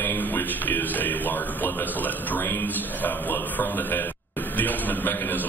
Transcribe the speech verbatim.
which is a large blood vessel that drains uh, blood from the head. The ultimate mechanism